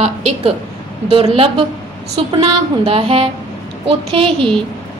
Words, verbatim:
ਇੱਕ ਦੁਰਲਭ ਸੁਪਨਾ ਹੁੰਦਾ ਹੈ, ਉੱਥੇ ਹੀ